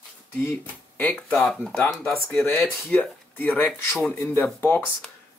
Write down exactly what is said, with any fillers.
die Eckdaten, dann das Gerät hier direkt schon in der Box,